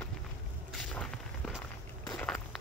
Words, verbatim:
(no speech)